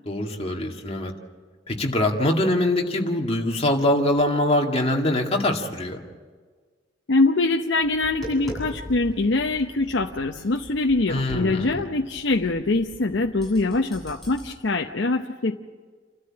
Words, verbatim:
Doğru söylüyorsun, evet. Peki bırakma dönemindeki bu duygusal dalgalanmalar genelde ne kadar sürüyor? Yani bu belirtiler genellikle birkaç gün ile iki üç hafta arasında sürebiliyor. İlacı Hımm. ve kişiye göre değişse de dozu yavaş azaltmak şikayetleri hafifletiyor.